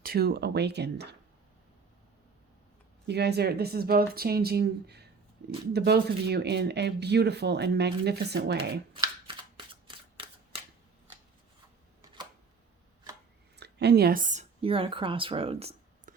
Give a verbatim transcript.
to awakened. You guys are, this is both changing the both of you in a beautiful and magnificent way. And yes, you're at a crossroads.